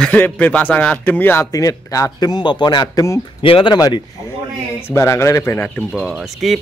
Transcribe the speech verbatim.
Ben pasang adem ya atine adem apa nek adem nggih ngoten Mbak Di. Sembarang kali ben adem bos. Ki